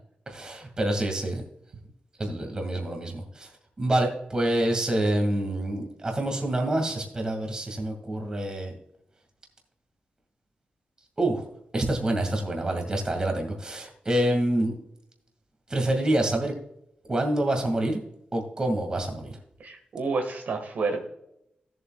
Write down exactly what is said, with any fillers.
Pero sí, sí, es lo mismo, lo mismo. Vale, pues em, hacemos una más. Espera a ver si se me ocurre. Uh, esta es buena, esta es buena. Vale, ya está, ya la tengo. Em, ¿preferirías saber cuándo vas a morir o cómo vas a morir? Uh, esto está fuerte.